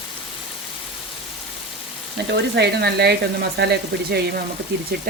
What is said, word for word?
എന്നിട്ട് ഒരു സൈഡ് നല്ലതായിട്ടൊന്ന് മസാലയൊക്കെ പിടിച്ച് കഴിയുമ്പോൾ നമുക്ക് തിരിച്ചിട്ട്